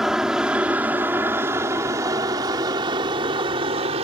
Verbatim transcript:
(no speech)